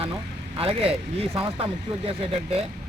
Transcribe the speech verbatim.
అలాగే ఈ సంస్థ ముఖ్య ఉద్దేశం ఏంటంటే